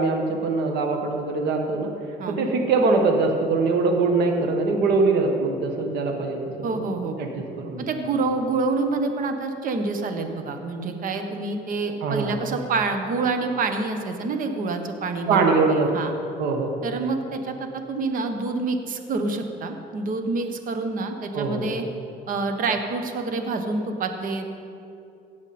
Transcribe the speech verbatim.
आम्ही आमच्या पण गावाकडे वगैरे जातो ना, तर हां. ते फिक्क्या बनवतात जास्त करून. एवढं गोड नाही करत आणि गुळवणी देतात मग जसं ज्याला पाहिजे तसं हो, हो, हो. ॲडजस्ट करून. मग ते गुरव गुळवणीमध्ये पण आता चेंजेस आलेत बघा. म्हणजे काय तुम्ही ते हां, पहिला हां. कसं पा गूळ आणि पाणी असायचं ना, ते गुळाचं पाणी पाणी बनवून ते हां. एवढं हो, हो. तर मग त्याच्यात आता तुम्ही ना दूध मिक्स करू शकता. दूध मिक्स करून ना हो, त्याच्यामध्ये हो. अ, ड्राय फ्रुट्स वगैरे भाजून तुपातले